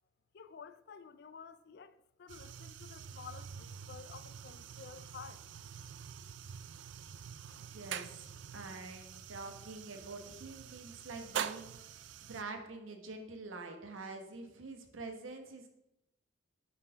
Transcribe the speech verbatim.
He holds the universe yet still listens to the smallest whisper of a sincere heart. Yes, and talking about him feels like being wrapped in a gentle light, as if his presence is